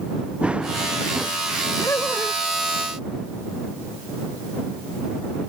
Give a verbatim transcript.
(no speech)